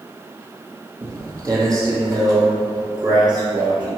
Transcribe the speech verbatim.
Dennis didn't know grass walking.